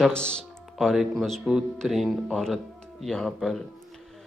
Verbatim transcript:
शख्स और एक मजबूत तरीन औरत यहाँ पर